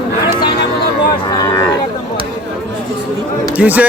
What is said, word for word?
কি হয়েছে?